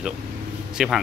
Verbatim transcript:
siêu hằng